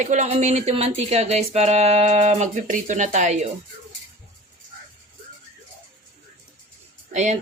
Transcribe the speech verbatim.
ko lang uminit yung mantika guys para magpiprito na tayo. Ayan.